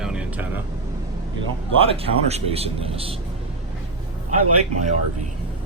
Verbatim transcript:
down antenna. You know, a lot of counter space in this. I like my R V.